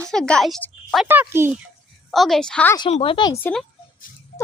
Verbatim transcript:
guys ওটা কি ও guys হাঁস আমি ভয় পেয়ে গেছি না